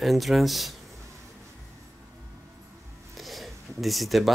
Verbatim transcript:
entrance. This is the